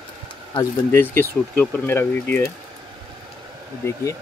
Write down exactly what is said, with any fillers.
आज बंदेज के सूट के ऊपर मेरा वीडियो है, देखिए।